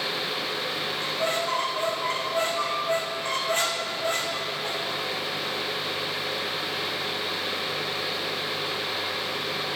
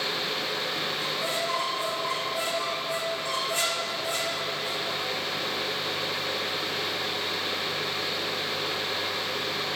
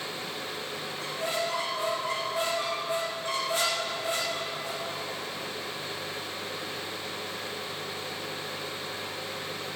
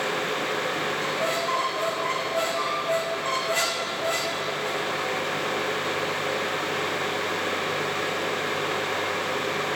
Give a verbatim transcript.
(no speech)